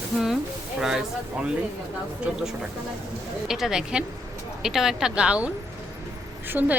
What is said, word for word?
হুম price only চোদ্দশো টাকা। এটা দেখেন, এটাও একটা গাউন, সুন্দর